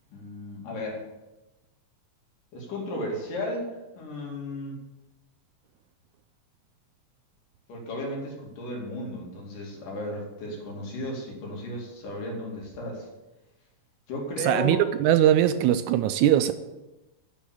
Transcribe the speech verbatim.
Mm, a ver, es controversial, mm, porque obviamente es con todo el mundo. Entonces, a ver, desconocidos y conocidos sabrían dónde estás. Yo O sea, a mí lo que creo, más me da miedo es que los conocidos